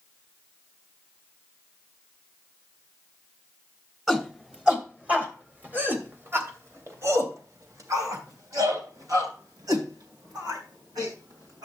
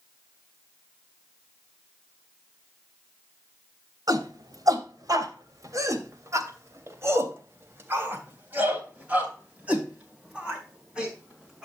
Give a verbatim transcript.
(no speech)